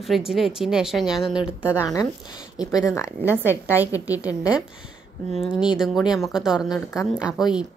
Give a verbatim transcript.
ഫ്രിഡ്ജിൽ വെച്ചതിന് ശേഷം ഞാനൊന്ന് എടുത്തതാണ്. ഇപ്പോൾ ഇത് നല്ല സെറ്റായി കിട്ടിയിട്ടുണ്ട്. ഇനി ഇതും കൂടി നമുക്ക് തുറന്നെടുക്കാം. അപ്പോൾ